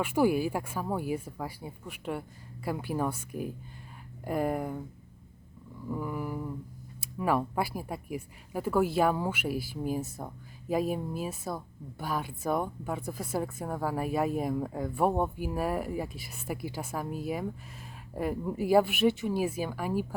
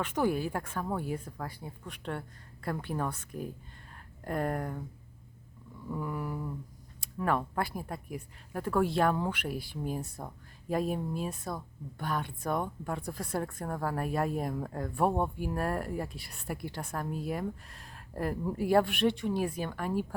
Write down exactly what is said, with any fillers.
kosztuje i tak samo jest właśnie w Puszczy Kępinoskiej. No, właśnie tak jest. Dlatego ja muszę jeść mięso. Ja jem mięso bardzo, bardzo wyselekcjonowane. Ja jem wołowinę, jakieś steki czasami jem. Ja w życiu nie zjem ani